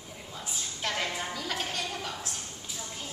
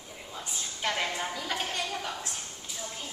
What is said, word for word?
Käden niillä eteen ja taakse. Okei.